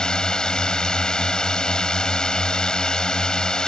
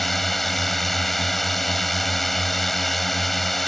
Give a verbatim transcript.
(no speech)